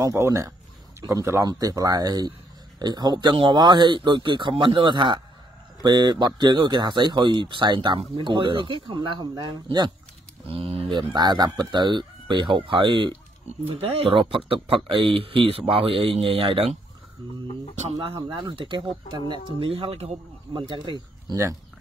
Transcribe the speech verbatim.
Không phải nè, cầm cho lòng tiền lại hộp chân ngò bó hay đôi kia comment nữa thà về bọt chơi cái thà giấy hồi xài tầm cụ được nhá, điểm ta tầm bật tới về hộp hỏi rồi phật tức phật ấy hi bao ấy nhảy nhảy đắng thầm ra thầm ra rồi cái hộp tầm này tụi mình hay là cái hộp mình chẳng thì nhá